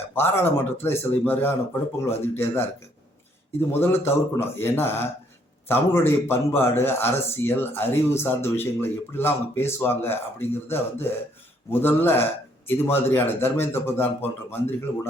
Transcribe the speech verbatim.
பாராளுமன்றத்தில் சில மாதிரியான குழப்பங்கள் வந்துக்கிட்டே தான் இருக்குது. இது முதல்ல தவிர்க்கணும். ஏன்னா தமிழுடைய பண்பாடு, அரசியல், அறிவு சார்ந்த விஷயங்களை எப்படிலாம் அவங்க பேசுவாங்க அப்படிங்கிறத வந்து முதல்ல இது மாதிரியான தர்மேந்திர பிரதான் போன்ற மந்திரிகள்